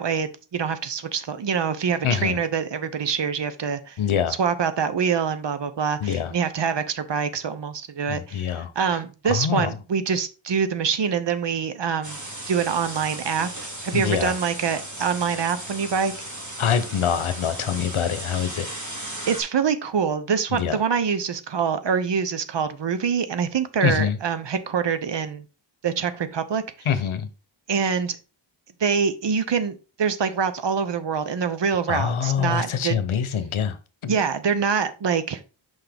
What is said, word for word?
way it's you don't have to switch the you know, if you have a Mhm. trainer that everybody shares, you have to Yeah. swap out that wheel and blah, blah, blah. Yeah. You have to have extra bikes almost to do it. Yeah. Um, this one, Oh. we just do the machine and then we, um, do an online app. Have you ever Yeah. done, like, a online app when you bike? I've not I've not. Tell me about it. How is it? It's really cool. This one the Yeah. one I used is called or use is called Rouvy, and I think they're, Mhm. um, headquartered in the Czech Republic, Mhm. and they you can there's, like, routes all over the world, and they're real routes, Oh, that's not actually the amazing, yeah. Yeah, they're not, like